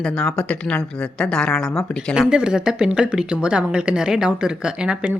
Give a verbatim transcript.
இந்த நாற்பத்தெட்டு நாள் விரதத்தை தாராளமாக பிடிக்கலாம். இந்த விரதத்தை பெண்கள் பிடிக்கும்போது அவங்களுக்கு நிறைய டவுட் இருக்குது. ஏன்னா பெண்கள்